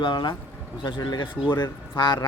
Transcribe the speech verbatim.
ভালো না, শাশুড়ির লেগে শুয়োরের ফার